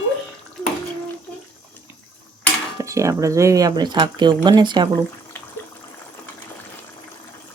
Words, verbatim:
પછી આપણે જોઈએ આપણે શાક કેવું બને છે આપણું.